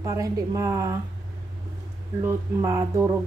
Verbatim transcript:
para hindi ma lut madurog